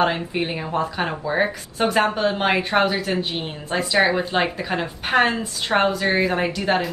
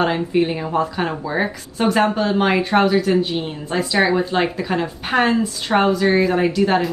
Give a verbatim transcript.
I'm feeling and what kind of works. So example, my trousers and jeans, I start with like the kind of pants, trousers, and I do that in